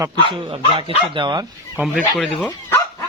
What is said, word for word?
সবকিছু যা কিছু দেওয়ার কমপ্লিট করে দিব।